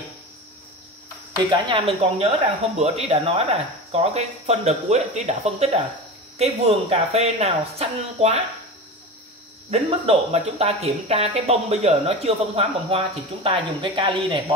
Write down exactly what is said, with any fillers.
Thì cả nhà mình còn nhớ rằng hôm bữa Trí đã nói là có cái phân đợt cuối Trí đã phân tích là cái vườn cà phê nào xanh quá đến mức độ mà chúng ta kiểm tra cái bông bây giờ nó chưa phân hóa bằng hoa thì chúng ta dùng cái kali này